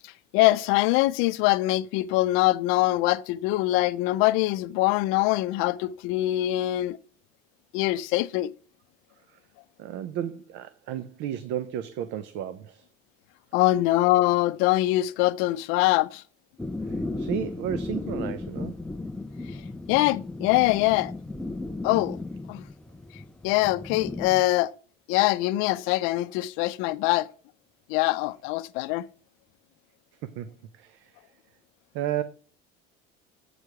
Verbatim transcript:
Yeah, silence is what make people not know what to do. Like nobody is born knowing how to clean ears safely. Uh, don't, uh, and please don't use cotton swabs. Oh no, don't use cotton swabs. See, we're synchronized, you know? Yeah, yeah, yeah, yeah. Oh, yeah, okay. Uh, yeah, give me a sec. I need to stretch my back. Yeah, oh, that was better. uh,